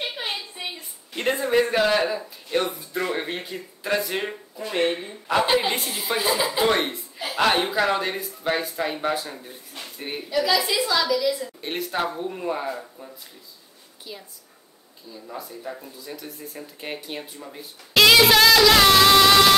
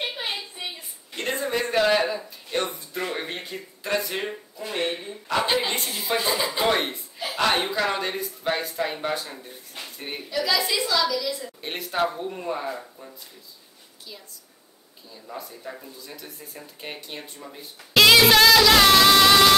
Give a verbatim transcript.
Fiquei com receios. E dessa vez, galera, eu, eu vim aqui trazer com ele a playlist de Funk dois. Ah, e o canal deles vai estar embaixo na descrição. Eu quero que vocês lá, beleza? Ele está rumo a quantos inscritos? quinhentos. quinhentos. Nossa, ele tá com duzentos e sessenta, que é quinhentos de uma vez. Isolar!